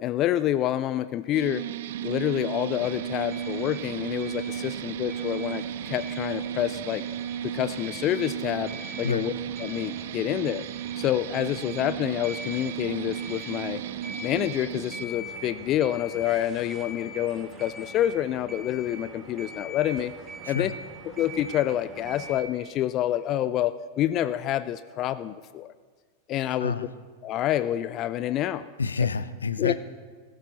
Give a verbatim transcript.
And literally, while I'm on my computer, literally all the other tabs were working, and it was like a system glitch where when I kept trying to press, like, the customer service tab, like, it Mhm. wouldn't let me get in there. So, as this was happening, I was communicating this with my manager 'cause this was a big deal, and I was like, "Alright, I know you want me to go in with customer service right now, but literally my computer is not letting me." And then Mhm. she tried to, like, gaslight me, she was all like, "Oh, well, we've never had this problem before." And I was Uh-huh. "Alright, well, you're having it now." Yeah, exactly.